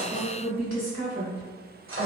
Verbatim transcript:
What would be discovered?